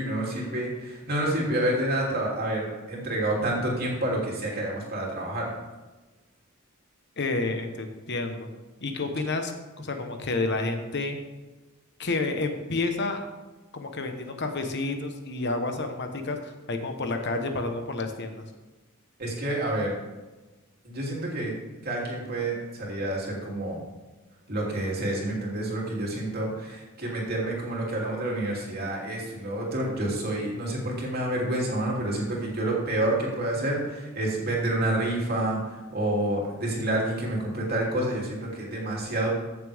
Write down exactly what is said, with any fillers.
no nos sirve, no nos sirvió haber, de nada traba- haber entregado tanto tiempo a lo que sea que hagamos para trabajar. Eh, te entiendo. ¿Y qué opinas, o sea, como que de la gente que empieza como que vendiendo cafecitos y aguas aromáticas ahí como por la calle, pasando por las tiendas? Es que, a ver, yo siento que cada quien puede salir a hacer como lo que desee, ¿sí me entiendes? Solo que yo siento que meterme como en lo que hablamos de la universidad, esto y lo otro, yo soy, no sé por qué me da vergüenza, mano, pero siento que yo lo peor que puedo hacer es vender una rifa o decirle a alguien que me compre tal cosa. Yo siento que es demasiado